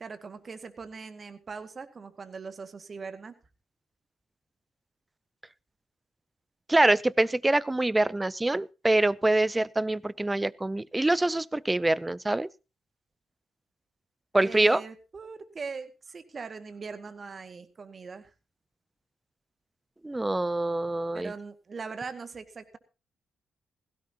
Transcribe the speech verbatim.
Claro, como que se ponen en pausa, como cuando los osos hibernan. Claro, es que pensé que era como hibernación, pero puede ser también porque no haya comido. ¿Y los osos por qué hibernan, sabes? ¿Por el frío? Eh, porque sí, claro, en invierno no hay comida, No. pero n- la verdad no sé exactamente.